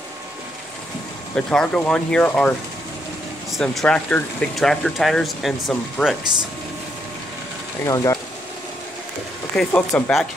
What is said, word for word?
The cargo on here are some tractor, big tractor tires and some bricks. Hang on, guys. Okay, folks, I'm back